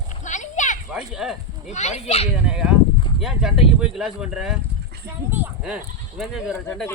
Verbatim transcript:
நீ படிக்க வேண்டியதானேயா? ஏன் சண்டைக்கு போய் கிளாஸ் பண்ற? சண்டையா? ஆ, இவன் தான் சொல்ற சண்டை